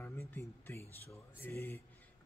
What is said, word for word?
Veramente intenso. Sì. E